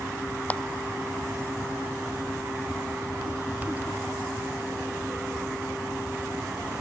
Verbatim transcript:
(no speech)